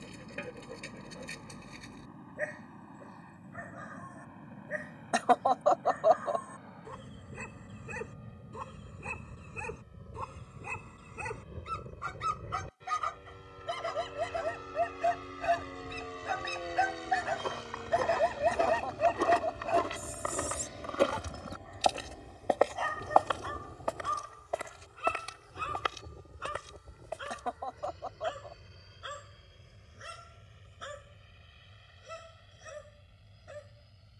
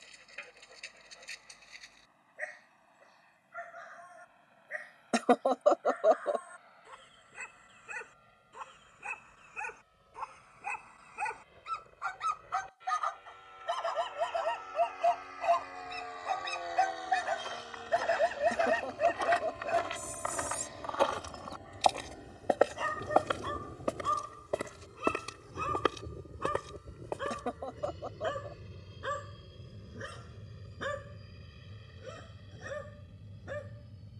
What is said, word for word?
(no speech)